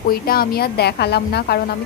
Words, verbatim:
ওইটা আমি আর দেখালাম না, কারণ আমি